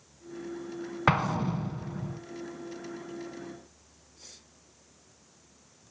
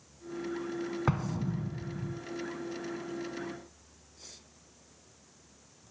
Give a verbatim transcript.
(no speech)